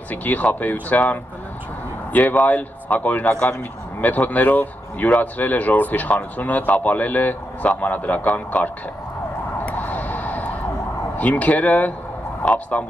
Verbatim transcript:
Ցիկի խաբեության եւ այլ հակօրինական մեթոդներով յուրացրել է ժողովրդի իշխանությունը, տապալել է սահմանադրական կարգը։ Հիմքերը ապստամբության